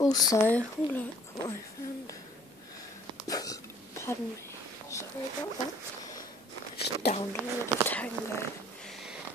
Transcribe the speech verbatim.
Also, oh look what I found. Pardon me, sorry about that. I just downloaded Tango.